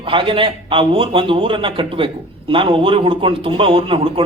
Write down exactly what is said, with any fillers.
ಹಾಗೇನೆ ಆ ಊರ್ ಒಂದು ಊರನ್ನ ಕಟ್ಟಬೇಕು. ನಾನು ಊರಿಗೆ ಹುಡ್ಕೊಂಡು ತುಂಬಾ ಊರನ್ನ ಹುಡ್ಕೊಂಡು